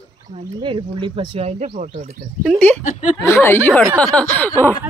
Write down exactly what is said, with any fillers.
നല്ലൊരു പുള്ളി പശു അതിന്റെ ഫോട്ടോ എടുത്ത് അയ്യോടാ